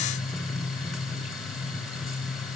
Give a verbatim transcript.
(no speech)